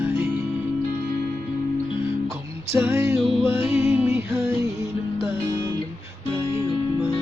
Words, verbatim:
ข่มใจเอาไว้ไม่ให้น้ำตามันไหลออกมา